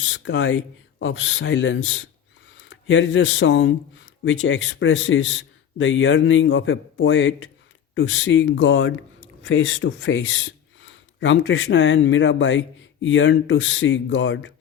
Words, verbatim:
sky of silence. Here is a song which expresses the yearning of a poet to see God face to face. Ramakrishna and Mirabai yearned to see God.